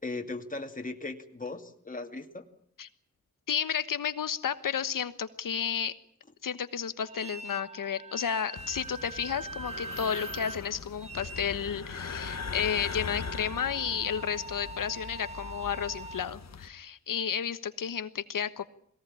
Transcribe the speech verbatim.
Eh, ¿te gusta la serie Cake Boss? ¿La has visto? Sí, mira que me gusta, pero siento que siento que sus pasteles nada que ver. O sea, si tú te fijas, como que todo lo que hacen es como un pastel eh, lleno de crema y el resto de decoración era como arroz inflado. Y he visto que gente que ha copiado